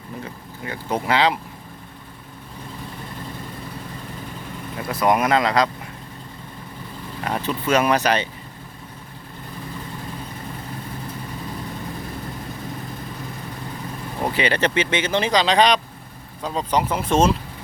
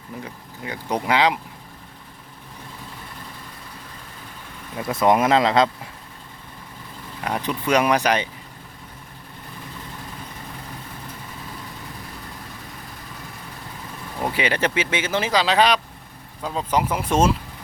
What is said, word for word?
มันก็มันก็ตกน้ำแล้วก็สองก็นั่นแหละครับหาชุดเฟืองมาใส่โอเคแล้วจะปิดเบรกกันตรงนี้ก่อนนะครับสำหรับสองสองศูนย์